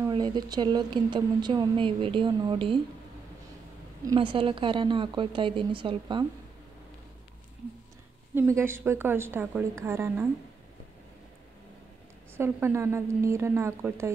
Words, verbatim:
ಒಳ್ಳೆಯದು. ಚೆಲ್ಲೋದಕ್ಕಿಂತ ಮುಂಚೆ ಒಮ್ಮೆ ಈ ವಿಡಿಯೋ ನೋಡಿ. ಮಸಾಲೆ ಖಾರನ ಹಾಕ್ಕೊಳ್ತಾ ಇದ್ದೀನಿ. ಸ್ವಲ್ಪ ನಿಮಗೆ ಎಷ್ಟು ಬೇಕೋ ಅಷ್ಟು ಹಾಕ್ಕೊಳ್ಳಿ ಖಾರನ. ಸ್ವಲ್ಪ ನಾನು ಅದು ನೀರನ್ನು ಹಾಕ್ಕೊಳ್ತಾ